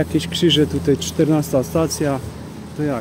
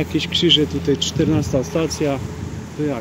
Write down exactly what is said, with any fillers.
Jakieś krzyże tutaj, czternasta stacja. To jak?